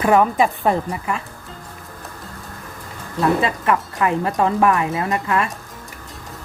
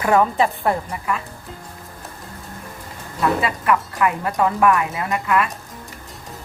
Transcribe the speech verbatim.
พร้อมจัดเสิร์ฟนะคะหลังจากกลับไข่มาตอนบ่ายแล้วนะคะ